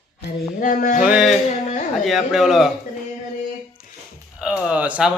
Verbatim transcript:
હરે રામ. હવે આજે આપણે ઓલો સાબુ